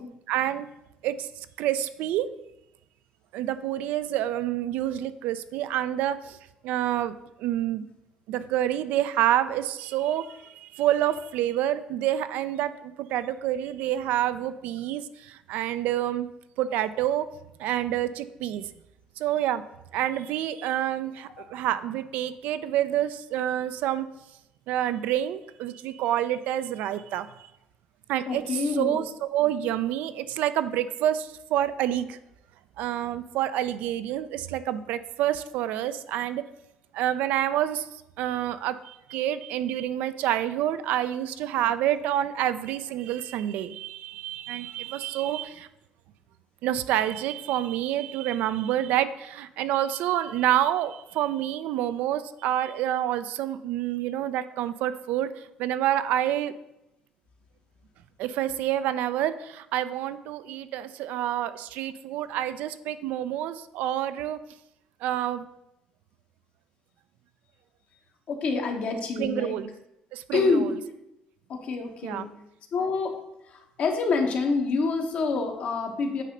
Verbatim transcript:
and it's crispy. The puri is um, usually crispy, and the uh, mm, the curry they have is so full of flavor. They ha- in that potato curry they have peas and um, potato and uh, chickpeas. So yeah, and we um, ha- ha- we take it with this, uh, some uh, drink which we call it as raita, and it's so Okay. so yummy. It's like a breakfast for Alik, um, for Algerians. It's like a breakfast for us. And uh, when I was uh, a kid and during my childhood, I used to have it on every single Sunday, and it was so nostalgic for me to remember that. And also now for me momos are uh, also, mm, you know, that comfort food. Whenever I, if I say, whenever I want to eat uh, s- uh, street food, I just pick momos or uh, Okay, I get you. spring rolls. Like, Spring rolls. okay, Yeah. okay. So, as you mentioned, you also uh, prepare